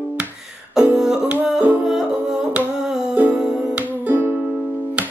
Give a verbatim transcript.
Oh, oh, oh, oh, oh, oh.